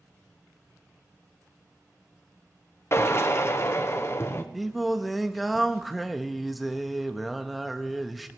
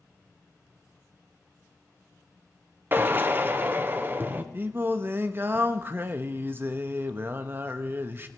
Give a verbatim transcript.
People think I'm crazy, but I'm not really sure.